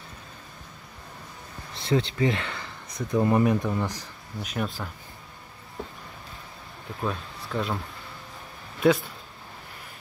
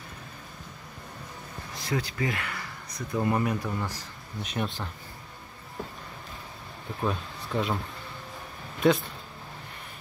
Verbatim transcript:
Все, теперь с этого момента у нас начнется такой, скажем, тест.